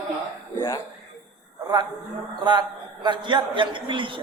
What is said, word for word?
ya rak, rak, rakyat yang dipilih.